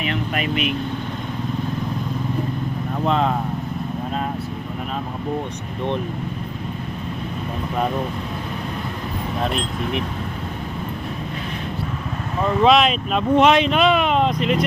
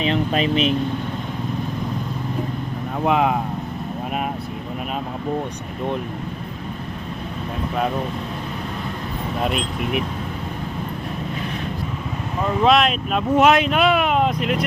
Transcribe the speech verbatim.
Yung timing tanawa wala, zero na na mga boss, idol tayo maklaro dari pilit. Alright, nabuhay na si